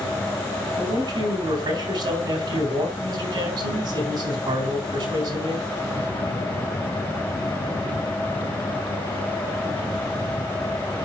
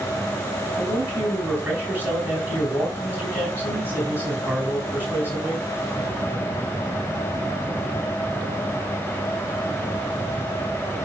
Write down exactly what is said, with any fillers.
"Won't you refresh yourself after your walk, Mister Jackson?" said Missus Barlow persuasively.